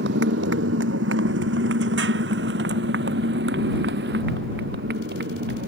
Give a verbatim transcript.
(no speech)